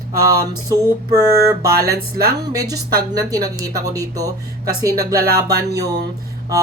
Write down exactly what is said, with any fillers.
um, super balance lang. Medyo stagnant yung nakikita ko dito kasi naglalaban yung